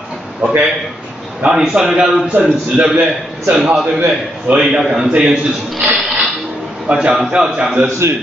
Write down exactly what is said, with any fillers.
OK， 然后你算的叫做正值，对不对？正号，对不对？所以要讲的这件事情，要讲要讲的是。